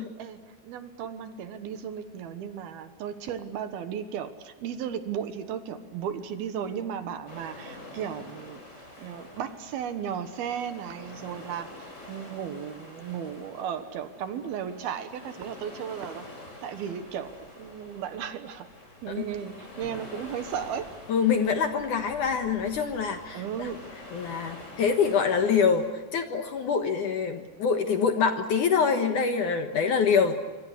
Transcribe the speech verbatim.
Ê, năm tôi mang tiếng là đi du lịch nhiều nhưng mà tôi chưa bao giờ đi kiểu đi du lịch bụi thì tôi kiểu bụi thì đi rồi nhưng mà bảo mà kiểu ờ, bắt xe nhờ xe này rồi là ngủ ngủ ở kiểu cắm lều trại các cái thứ là tôi chưa bao giờ đâu. Tại vì kiểu đại loại là nghe, nghe nó cũng hơi sợ ấy. Ừ, mình vẫn là con gái mà nói chung là là Ừ, là thế thì gọi là liều chứ cũng không bụi thì bụi thì bụi bặm tí thôi, đây là đấy là liều.